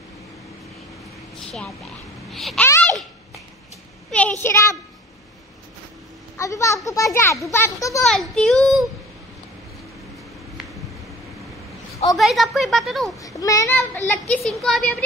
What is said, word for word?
Siapa? Eh, बेशरम! अभी मैं आपके पास जादू बात को बोलती हूँ। और गाइस आपको एक बात बताऊं, मैं ना लक्की सिंह को अभी अपनी